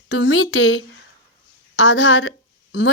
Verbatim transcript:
तुम्ही ते आधार